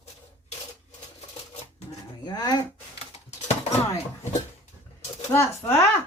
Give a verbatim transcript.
There we go. Right, so that's that.